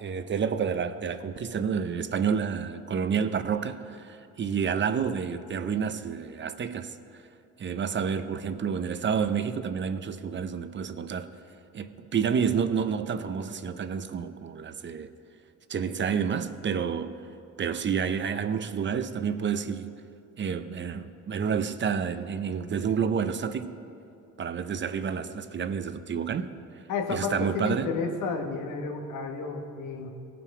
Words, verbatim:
eh, de la época de la, de la conquista, ¿no? De española colonial barroca, y al lado de, de ruinas eh, aztecas. Eh, vas a ver, por ejemplo, en el Estado de México también hay muchos lugares donde puedes encontrar eh, pirámides no, no, no tan famosas, sino tan grandes como, como las de Chichén Itzá y demás, pero, pero sí hay, hay, hay muchos lugares. También puedes ir eh, en, en una visita en, en, desde un globo aerostático para ver desde arriba las, las pirámides de Teotihuacán. Ah, eso está muy padre. Me interesa,